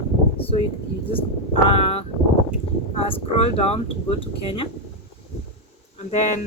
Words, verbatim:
So you, you just uh, uh, scroll down to go to Kenya, and then